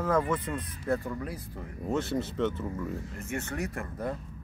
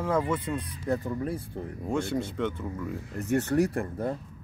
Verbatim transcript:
Она восемьдесят пять рублей стоит. восемьдесят пять рублей. Здесь литр, да?